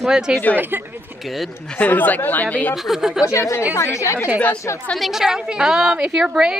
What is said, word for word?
What it tastes like? It. Good. It was like limeade. Okay. Something sure. Um, if you're brave.